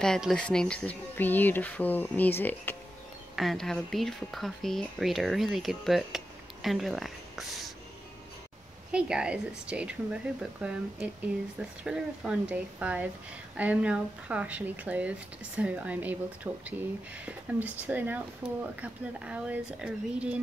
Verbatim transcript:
bed listening to this beautiful music and have a beautiful coffee, read a really good book and relax. Hey guys, it's Jade from Boho Bookworm. It is the Thriller-a-thon day five. I am now partially clothed, so I'm able to talk to you. I'm just chilling out for a couple of hours reading